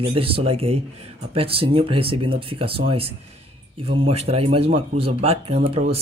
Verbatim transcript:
Deixa seu like aí, aperta o sininho para receber notificações e vamos mostrar aí mais uma coisa bacana para você.